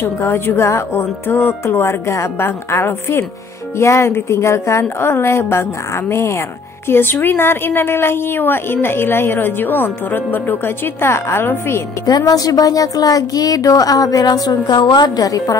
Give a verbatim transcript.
Sungkawa juga untuk keluarga Bang Alvin yang ditinggalkan oleh Bang Amir. Kiswinar innalillahi wa inna ilaihi rajiun, turut berduka cita Alvin. Dan masih banyak lagi doa bela sungkawa dari para